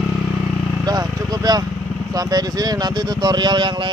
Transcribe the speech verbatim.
Udah cukup ya. Sampai di sini, nanti tutorial yang lain